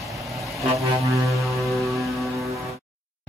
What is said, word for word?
(no speech)